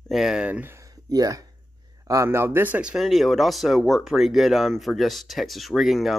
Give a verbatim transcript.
And yeah. Um, now this Xfinity, it would also work pretty good um, for just Texas rigging um,